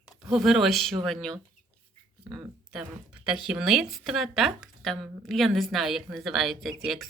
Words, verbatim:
по вирощуванню там птахівництва, так? Там, я не знаю, як називаються ці експерименти.